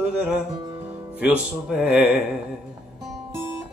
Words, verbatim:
that I feel so bad.